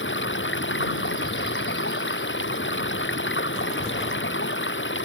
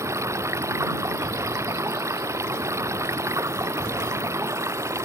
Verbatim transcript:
(no speech)